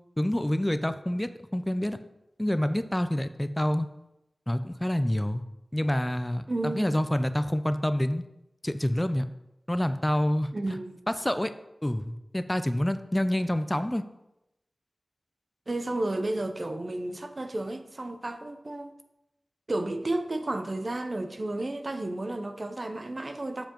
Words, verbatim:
hướng nội với người tao không biết, không quen biết á. Những người mà biết tao thì lại thấy tao nói cũng khá là nhiều. Nhưng mà tao nghĩ là do phần là tao không quan tâm đến chuyện trường lớp nhỉ. Nó làm tao Ừ. phát sợ ấy. Ừ, nên tao chỉ muốn nó nhanh nhanh chóng chóng thôi. Thế xong rồi bây giờ kiểu mình sắp ra trường ấy, xong ta cũng, cũng kiểu bị tiếc cái khoảng thời gian ở trường ấy, ta chỉ muốn là nó kéo dài mãi mãi thôi, ta